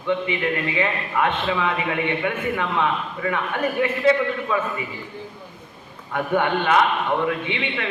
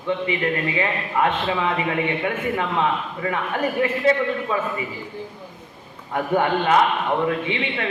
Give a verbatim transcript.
ಗೊತ್ತಿದೆ ನಿಮಗೆ, ಆಶ್ರಮಾದಿಗಳಿಗೆ ಕಳಿಸಿ ನಮ್ಮ ಋಣ ಅಲ್ಲಿ ಎಷ್ಟು ಬೇಕೋ ದುಡ್ಡು ಕೊಡಿಸ್ತೀವಿ. ಅದು ಅಲ್ಲ, ಅವರು ಜೀವಿತ